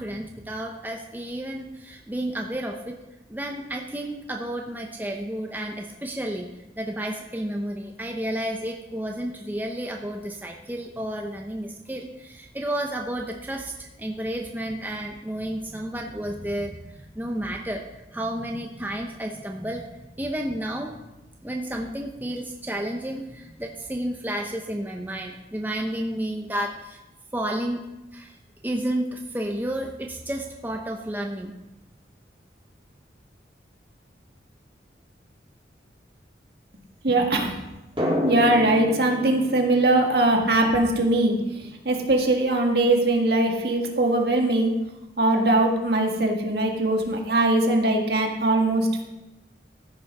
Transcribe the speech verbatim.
confidence without us even being aware of it. When I think about my childhood and especially the bicycle memory, I realize it wasn't really about the cycle or learning a skill. It was about the trust, encouragement, and knowing someone was there no matter how many times I stumble. Even now, when something feels challenging, that scene flashes in my mind, reminding me that falling isn't failure, it's just part of learning. Yeah, you're right. Something similar uh, happens to me, especially on days when life feels overwhelming or doubt myself. You know, I close my eyes and I can almost